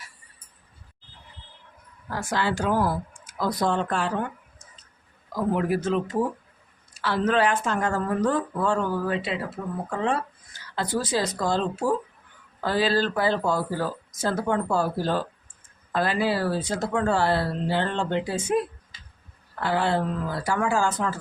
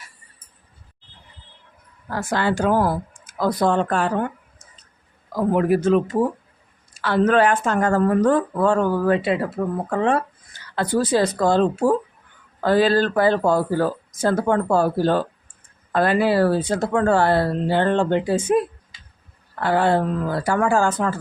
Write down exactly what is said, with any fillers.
సాయంత్రం ఒక సోలకారం, ఒక మూడు గిద్దలు ఉప్పు అందులో వేస్తాం కదా. ముందు ఊర పెట్టేటప్పుడు ముక్కల్లో అది చూసి వేసుకోవాలి. ఉప్పు, వెల్లుల్లిపాయలు పావు కిలో, చింతపండు పావు కిలో, అవన్నీ చింతపండు నీళ్ళలో పెట్టేసి టమాటా రసం